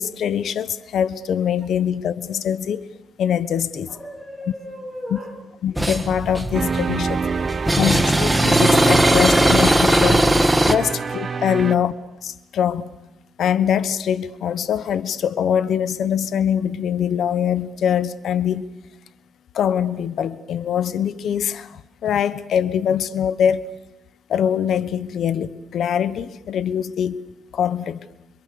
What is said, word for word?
traditions helps to maintain the consistency in a justice. A part of these traditions must keep a law strong, and that street also helps to avoid the misunderstanding between the lawyer, judge, and the common people involved in the case. Like everyone's know their role like a clearly. Clarity reduce the conflict.